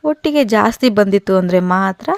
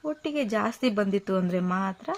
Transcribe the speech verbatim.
ಒಟ್ಟಿಗೆ ಜಾಸ್ತಿ ಬಂದಿತ್ತು ಅಂದರೆ ಮಾತ್ರ